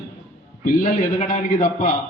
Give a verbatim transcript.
పిల్లలు ఎదగడానికి తప్ప